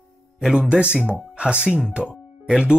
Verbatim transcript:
El undécimo, Jacinto. El